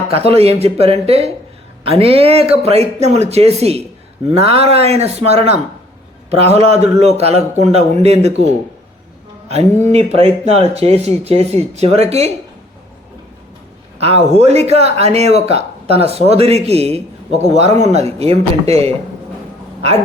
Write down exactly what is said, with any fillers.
కథలో ఏం చెప్పారంటే, అనేక ప్రయత్నములు చేసి నారాయణ స్మరణం ప్రహ్లాదుడిలో కలగకుండా ఉండేందుకు అన్ని ప్రయత్నాలు చేసి చేసి చివరికి ఆ హోలిక అనే ఒక తన సోదరికి ఒక వరం ఉన్నది. ఏమిటంటే